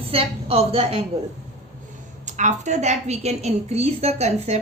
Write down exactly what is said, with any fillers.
concept of the angle. After that we can increase the concept